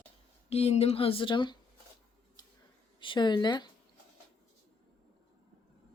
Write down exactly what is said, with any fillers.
Giyindim, hazırım. Şöyle.